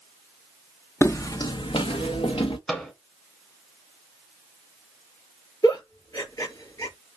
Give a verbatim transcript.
(no speech)